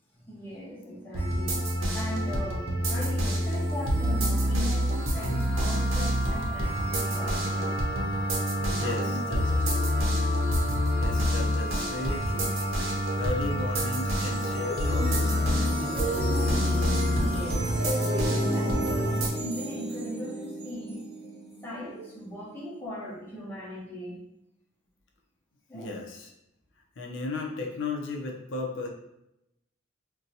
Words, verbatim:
Yes, exactly. And uh, I said that uh, loneliness is very complex and connected to our Yes, that's true. Yes, that, that's very true. Early mornings can shape how we start the day. Yes, exactly. And uh, even incredible to see science working for humanity, right? Yes. And you know, technology with purpose